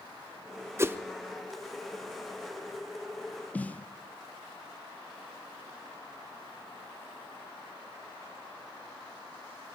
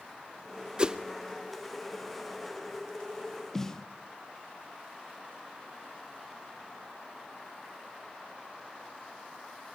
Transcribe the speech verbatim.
(no speech)